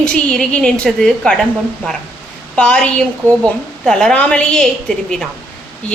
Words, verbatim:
இறுகி நின்றது கடம்பன் மரம். பாரியும் கோபம் தளராமலேயே திரும்பினான்.